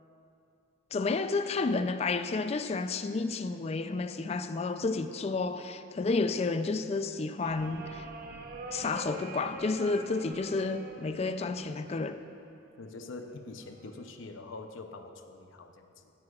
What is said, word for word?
怎么样？这看人的吧。有些人就喜欢亲力亲为，他们喜欢什么都自己做。可是有些人就是喜欢撒手不管，就是自己就是每个月赚钱那个人。就就是一笔钱丢出去，然后就帮我处理好这样子。